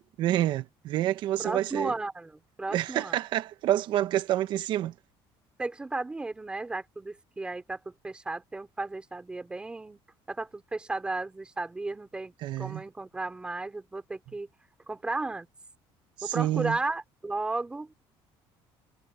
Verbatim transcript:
Venha, venha que você vai Próximo ser ano, próximo ano. próximo ano, porque você tá muito em cima. Tem que juntar dinheiro, né? Já que tu disse que aí tá tudo fechado, tem que fazer estadia bem. Já tá tudo fechado as estadias, não tem É, como eu encontrar mais, eu vou ter que comprar antes. Vou sim. procurar logo